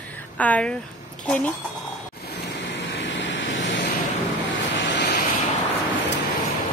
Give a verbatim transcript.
আর খেয়ে নি।